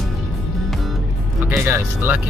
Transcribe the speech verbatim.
Oke okay guys, setelah kita